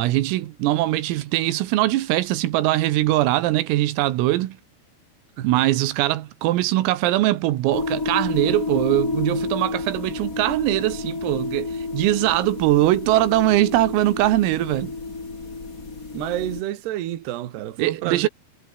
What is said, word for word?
A gente normalmente tem isso no final de festa, assim, pra dar uma revigorada, né? Que a gente tá doido. Mas os caras comem isso no café da manhã, pô, boca, carneiro, pô. Eu, um dia eu fui tomar café da manhã, tinha um carneiro, assim, pô, guisado, pô. oito horas da manhã a gente tava comendo um carneiro, velho. Mas é isso aí, então, cara. Foi um prazer. Deixa,